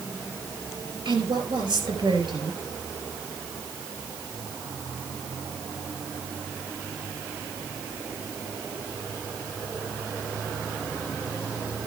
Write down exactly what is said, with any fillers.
And what was the burden?